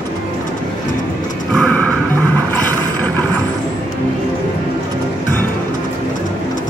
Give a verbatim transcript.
(no speech)